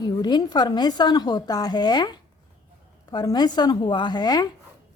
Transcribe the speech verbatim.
urine formation होता है, formation हुआ है